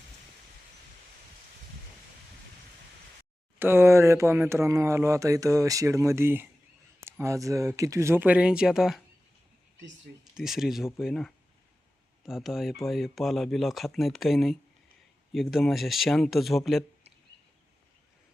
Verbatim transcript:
तर हे पहा मित्रांनो, आलो आता इथं शेडमध्ये. आज कितवी झोप आहे रे यांची? आता तिसरी तिसरी झोप आहे ना. तर आता हे पहा, हे पाला बिला खात नाहीत, काही नाही, एकदम अशा शांत झोपल्यात.